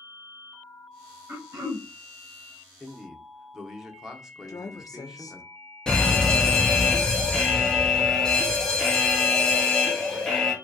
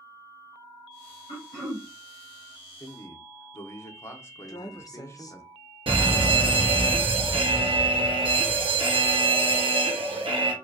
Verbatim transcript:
Indeed, the leisure class claims the distinction as...